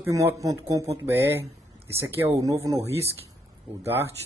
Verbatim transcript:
Moto ponto com ponto br. Esse aqui é o novo No Risk, o Dart